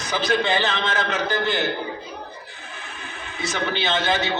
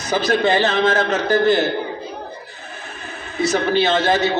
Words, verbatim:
सबसे पहला हमारा कर्तव्य इस अपनी आज़ादी को